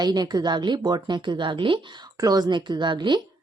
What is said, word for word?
I ನೆಕ್ಗಾಗಲಿ boat ನೆಕ್ಗಾಗಲಿ close ನೆಕ್ಗಾಗಲಿ